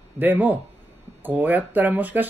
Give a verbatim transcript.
でもこうやったらもしかし